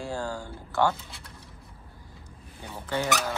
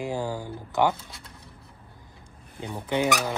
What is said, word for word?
cái uh, cót và một cái uh,